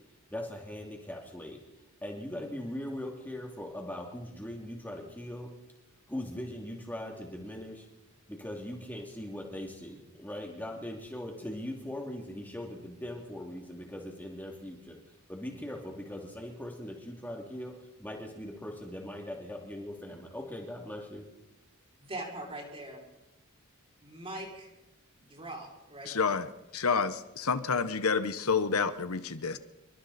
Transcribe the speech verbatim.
That's a handicapped slave. And you got to be real, real careful about whose dream you try to kill, whose vision you try to diminish, because you can't see what they see, right? God didn't show it to you for a reason. He showed it to them for a reason, because it's in their future. But be careful, because the same person that you try to kill might just be the person that might have to help you and your family. Okay, God bless you. That part right there. Mic drop, right? Sean, Sean, sometimes you got to be sold out to reach your destiny.